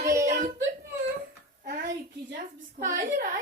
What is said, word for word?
Yaptık mı? Aa, yıkayacağız biz. Hayır hayır.